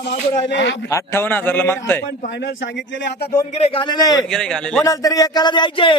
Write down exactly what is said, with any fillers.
अठ्ठावन्न हजारला मागताय. पण फायनल सांगितलेले आता दोन गिरेक आलेले, कोणाला तरी एकाला द्यायचे.